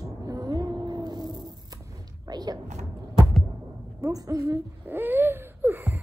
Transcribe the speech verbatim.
Mm-hmm. Right here. Mm-hmm.